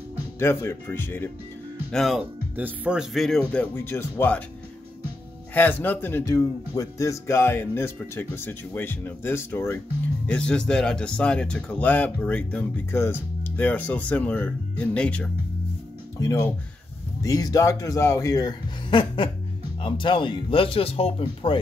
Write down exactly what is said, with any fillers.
Definitely appreciate it. Now, this first video that we just watched has nothing to do with this guy in this particular situation of this story. It's just that I decided to collaborate them because they are so similar in nature. You know, these doctors out here, I'm telling you, let's just hope and pray